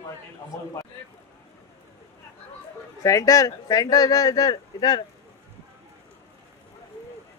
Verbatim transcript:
centre centre इधर इधर इधर